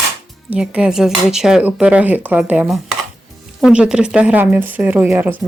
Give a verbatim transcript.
яке зазвичай у пироги кладемо. Отже, триста грамів сиру я розмішала.